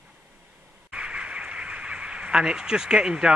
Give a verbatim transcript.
And it's just getting dark.